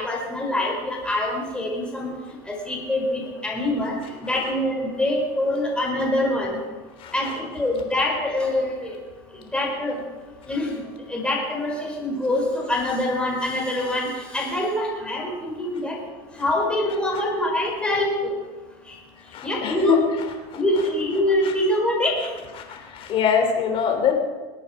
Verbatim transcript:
personal life. Yeah, I am sharing some uh, secret with anyone that uh, they told another one, and it, uh, that uh, that uh, means that conversation goes to another one, another one, and then I am thinking that how they know about myself. Yeah, you you, you will think about it. Yes, you know, the